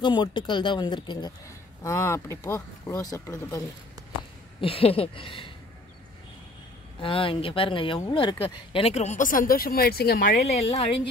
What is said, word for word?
முழுக்க மொட்டுக்கள் தான் வந்திருக்குங்க. ஆ அப்படி போ, க்ளோஸ் அப்பில் இது பாருங்க. ஆ இங்கே பாருங்கள் எவ்வளோ இருக்குது. எனக்கு ரொம்ப சந்தோஷமாயிடுச்சுங்க. மழையில் எல்லாம் அழிஞ்சு